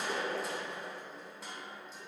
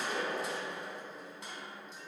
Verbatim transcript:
(no speech)